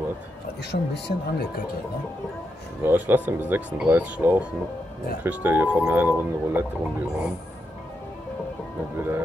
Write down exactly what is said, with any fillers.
Das ist schon ein bisschen angeköttelt, ne? Ja, ich lasse den bis sechsunddreißig laufen. Dann kriegt der hier von mir eine Runde Roulette um die Ohren. Und wieder